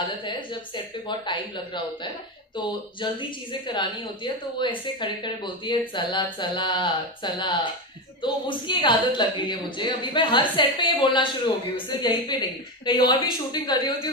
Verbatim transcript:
आदत है जब सेट पे बहुत टाइम लग रहा होता है तो जल्दी चीजें करानी होती है तो वो ऐसे खड़े खड़े बोलती है चला चला चला, तो उसकी एक आदत लग गई है मुझे। अभी मैं हर सेट पे ये बोलना शुरू हो गई, उससे यहीं पे नहीं, कहीं और भी शूटिंग कर रही होती